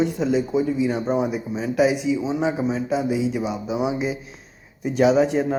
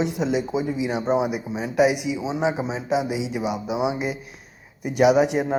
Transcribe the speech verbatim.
ਕੁਝ ਥੱਲੇ ਕੁਝ ਵੀਰਾਂ ਭਰਾਵਾਂ ਦੇ ਕਮੈਂਟ ਆਏ ਸੀ, ਉਹਨਾਂ ਕਮੈਂਟਾਂ ਦੇ ਹੀ ਜਵਾਬ ਦੇਵਾਂਗੇ। ਤੇ ज़्यादा ਚਿਰ